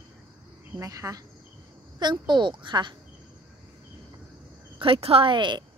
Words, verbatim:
เห็นไหมคะเพิ่งปลูกค่ะค่อย